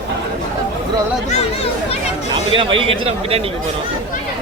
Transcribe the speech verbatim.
நமக்கு வழி கிடைச்சு நம்ம கிட்ட நிக்க போறோம்.